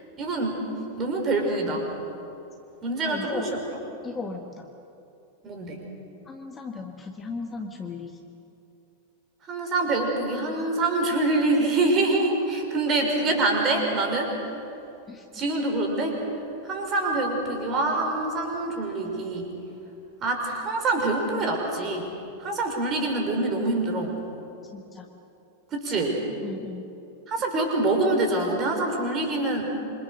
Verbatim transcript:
이건 너무 벨붕이다. 문제가 음, 조금 쉬웠다. 이거 어렵다. 뭔데? 항상 배고프기, 항상 졸리기. 항상 배고프기, 항상 졸리기. 근데 두 개 다인데? 나는? 지금도 그런데? 항상 배고프기와 항상 졸리기. 아, 항상 배고픈 게 낫지. 항상 졸리기는 몸이 너무 힘들어. 진짜. 그치? 응, 응. 항상 배고프면 먹으면 되잖아. 근데 항상 졸리기는